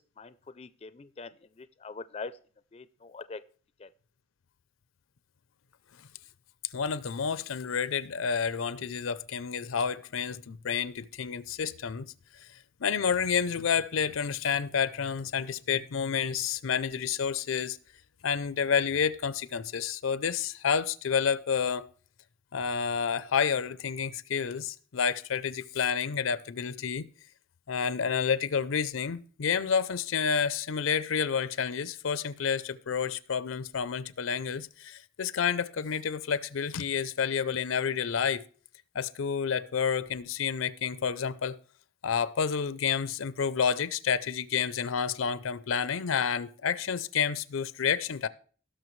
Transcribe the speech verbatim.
mindfully, gaming can enrich our lives in a way no other activity can. One of the most underrated uh, advantages of gaming is how it trains the brain to think in systems. Many modern games require play to understand patterns, anticipate movements, manage resources, and evaluate consequences. So, this helps develop uh, uh, high order thinking skills like strategic planning, adaptability, and analytical reasoning. Games often sti- simulate real world challenges, forcing players to approach problems from multiple angles. This kind of cognitive flexibility is valuable in everyday life, at school, at work, in decision making. For example, uh, puzzle games improve logic, strategy games enhance long term planning, and actions games boost reaction time.